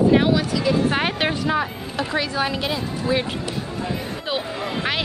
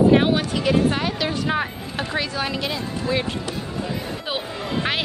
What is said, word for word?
Now once you get inside, there's not a crazy line to get in. Weird. So I